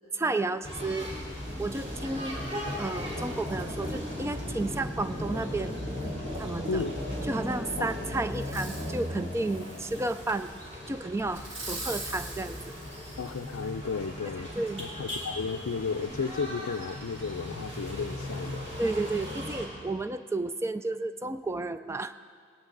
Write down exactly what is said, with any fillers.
菜肴其实我就听呃中国朋友说，就应该挺像广东那边他们的，嗯、就好像三菜一汤，就肯定吃个饭就肯定要喝喝汤这样子。啊，喝汤，对对。对。还是好像那个，这这就跟我们那个文化是有点像的。对对对，毕竟我们的祖先就是中国人嘛。